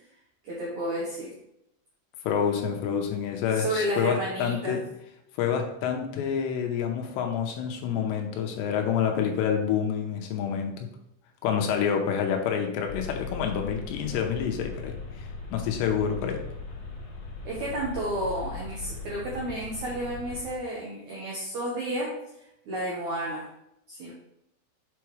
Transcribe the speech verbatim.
¿Qué te puedo decir? Frozen, Frozen, esa Sobre es- las fue bastante, hermanitas. fue bastante, digamos, famosa en su momento, o sea, era como la película del boom en ese momento. Cuando salió, pues allá por ahí, creo que salió como en dos mil quince, dos mil dieciséis, por ahí. No estoy seguro, por ahí. Es que tanto, en es- creo que también salió en ese, en, en esos días la de Moana, ¿sí?